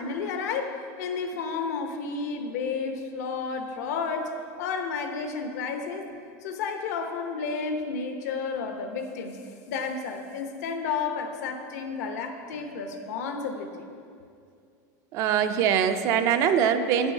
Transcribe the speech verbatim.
finally arrive in the form of heat, waves, flood, droughts or migration crisis, society often blames nature or the victims themselves instead of accepting collective responsibility. Uh, yes, and another pain